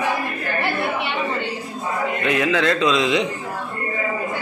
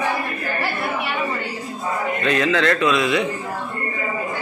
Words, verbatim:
என்ன ரேட் வருது?